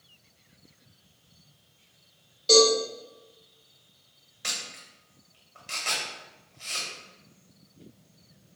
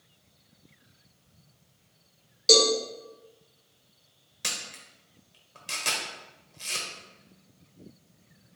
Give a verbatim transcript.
(no speech)